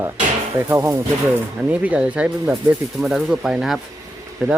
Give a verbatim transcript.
ไปเข้าห้องเชื้อเพลิงอันนี้พี่จ๋าจะใช้เป็นแบบเบสิกธรรมดาทั่วไปนะครับ